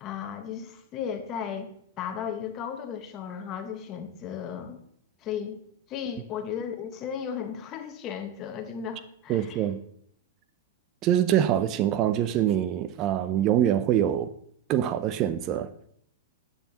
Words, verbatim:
啊，就是事业在达到一个高度的时候，然后就选择，所以所以我觉得人生有很多的选择，真的。是是，这是最好的情况，就是你啊、嗯永远会有更好的选择。